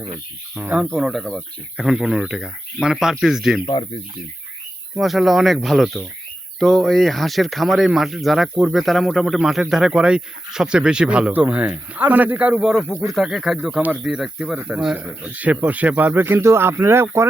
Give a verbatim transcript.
এখন পনেরো টাকা পাচ্ছে। এখন পনেরো টাকা মানে পার পিস ডিম? পার পিস ডিম। মাশাআল্লাহ অনেক ভালো। তো তো এই হাঁসের খামারে মাঠে যারা করবে তারা মোটামুটি মাঠের ধারে করাই সবচেয়ে বেশি ভালো। হ্যাঁ, আর যদি কারো বড় পুকুর থাকে খাদ্য খামার দিয়ে রাখতে পারে সে সে পারবে, কিন্তু আপনারা